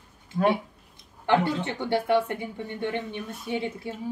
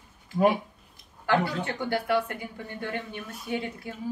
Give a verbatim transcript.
Ну, Артурчику достался один помидор, и мне мы съели такие...